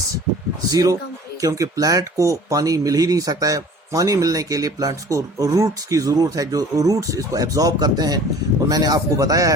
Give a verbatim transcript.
Zero, क्योंकि plant को पानी मिल ही नहीं सकता है। पानी मिलने के लिए प्लांट्स को रूट्स की ज़रूरत है, जो रूट्स इसको एब्जॉर्ब करते हैं। और मैंने आपको बताया है